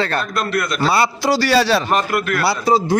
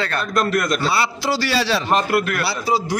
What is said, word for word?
টাকা একদম দুই হাজার মাত্র দুই হাজার মাত্র দুই মাত্র দুই